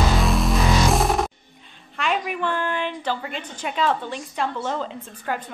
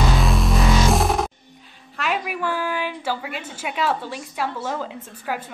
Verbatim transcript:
Hi everyone! Don't forget to check out the links down below and subscribe to my